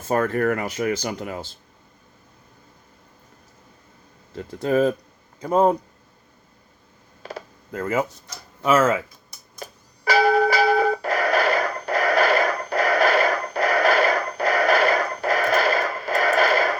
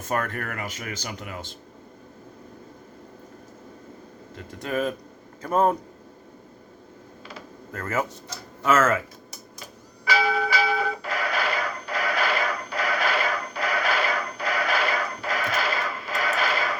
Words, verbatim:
fart here and I'll show you something else. Da, da, da. Come on. There we go. All right.